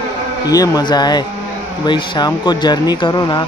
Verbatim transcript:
ये मज़ा है भाई। शाम को जर्नी करो ना